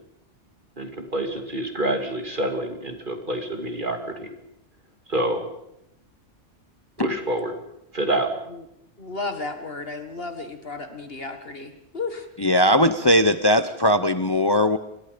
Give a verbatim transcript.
and complacency is gradually settling into a place of mediocrity. So push forward, fit out. Love that word. I love that you brought up mediocrity. Oof. Yeah, I would say that that's probably more